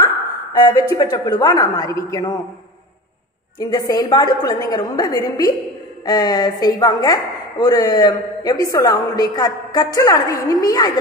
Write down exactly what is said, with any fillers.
வெற்றி பெற்ற குழுவா நாம் அறிவிக்கணும். இந்த செயல்பாடு குழந்தைங்க ரொம்ப விரும்பி செய்வாங்க. ஒரு எப்படி சொல்ல, அவங்களுடைய கற்றலானது இனிமையா